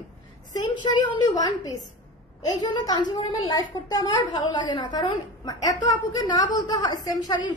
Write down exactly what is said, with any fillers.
Same sari only one piece. এই জন্য কাঞ্জিভরমের live করতে আমার ভালো লাগে না, কারণ এত আপুকে না বলতে হয় সেম শাড়ির